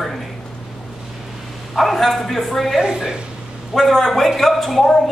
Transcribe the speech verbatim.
afraid of me. I don't have to be afraid of anything. Whether I wake up tomorrow morning